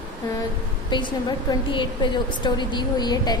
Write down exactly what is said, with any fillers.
page number अट्ठाईस पे जो स्टोरी दी हुई है